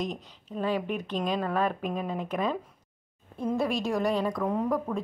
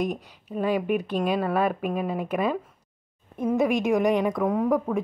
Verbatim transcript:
எல்லாம் எப்படி இருக்கீங்க? நல்லா இருப்பீங்கன்னு நினைக்கிறேன். இந்த வீடியோவில் எனக்கு ரொம்ப பிடிச்ச